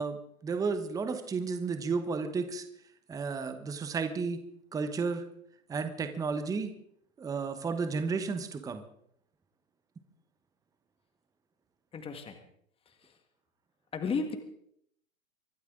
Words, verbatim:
There was a lot of changes in the geopolitics, uh, the society, culture, and technology uh, for the generations to come. Interesting. I believe the